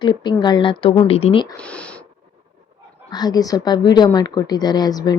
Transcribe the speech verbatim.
ಕ್ಲಿಪ್ಪಿಂಗ್ಗಳನ್ನ ತೊಗೊಂಡಿದ್ದೀನಿ. ಹಾಗೆ ಸ್ವಲ್ಪ ವಿಡಿಯೋ ಮಾಡಿಕೊಟ್ಟಿದ್ದಾರೆ ಹಸ್ಬೆಂಡ್.